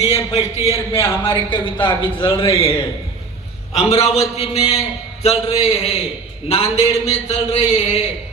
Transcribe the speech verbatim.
ये first year में हमारी कविता अभी चल रही है, अमरावती में चल रही है, नांदेड़ में चल रही है।